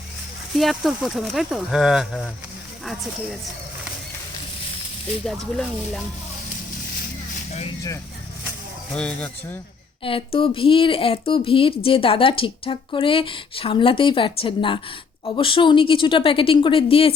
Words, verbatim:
তিয়াত্তর প্রথমে, তাই তো? হ্যাঁ হ্যাঁ। আচ্ছা ঠিক আছে, এই গাছগুলো আমি নিলাম। হয়ে গেছে। এত ভিড় এত ভিড় যে দাদা ঠিকঠাক করে সামলাতেই পারছেন না। অবশ্য উনি কিছুটা প্যাকেটিং করে দিয়েছেন।